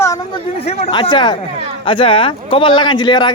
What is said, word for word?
আচ্ছা আচ্ছা কবার লাগাইছিলি এর আগে?